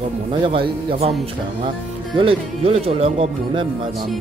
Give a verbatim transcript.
個門啦，因為有翻咁長啦。如果你如果你做兩個門咧，唔係話